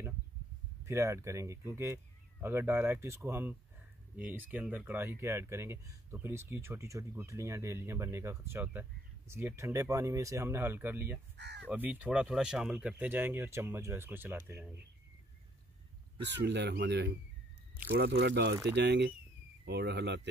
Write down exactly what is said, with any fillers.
ना फिर ऐड करेंगे, क्योंकि अगर डायरेक्ट इसको हम ये इसके अंदर कढ़ाई के ऐड करेंगे तो फिर इसकी छोटी छोटी गुठलियाँ डेलियाँ बनने का खदशा होता है। इसलिए ठंडे पानी में से हमने हल कर लिया, तो अभी थोड़ा थोड़ा शामिल करते जाएंगे और चम्मच जो है इसको चलाते जाएंगे। बिस्मिल्लाहिर्रहमानिर्रहीम, थोड़ा थोड़ा डालते जाएंगे और हिलाते